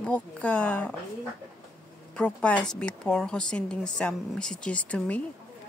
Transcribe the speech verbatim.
Facebook uh, profiles before who sending some messages to me.